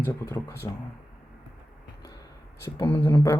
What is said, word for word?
문제 보도록 하죠. 십 번 문제는 빨간